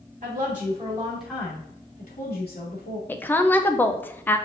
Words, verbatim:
I've loved you for a long time. I told you so before. It come like a bolt.